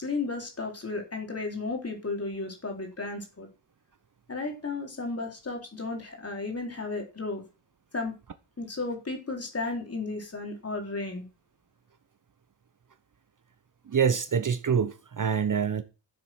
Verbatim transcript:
Clean bus stops will encourage more people to use public transport. Right now, some bus stops don't uh, even have a roof. Some so people stand in the sun or rain. Yes, that is true. And uh,